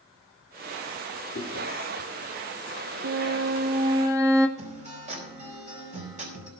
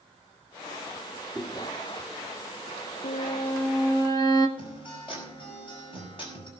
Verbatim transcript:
(no speech)